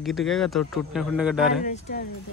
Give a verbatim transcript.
गिर गएगा तो टूटने फूटने का डर है।